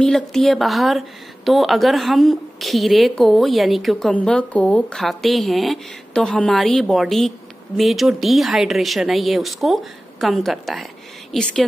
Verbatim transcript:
लगती है बाहर, तो अगर हम खीरे को यानी क्यूकम्बर को खाते हैं तो हमारी बॉडी में जो डिहाइड्रेशन है ये उसको कम करता है। इसके